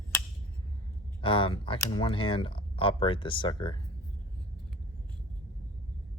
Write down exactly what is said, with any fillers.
Um, I can one hand operate this sucker.